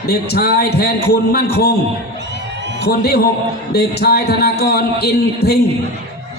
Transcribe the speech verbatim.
เด็กชายแทนคุณมั่นคงคนที่หกเด็กชายธนากรอินทิง